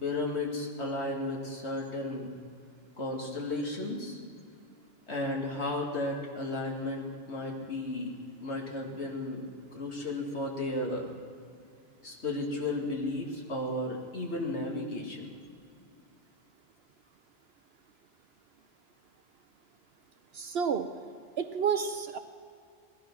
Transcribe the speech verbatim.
pyramids align with certain constellations, and how that alignment might be might have been crucial for their spiritual beliefs or even navigation. So it was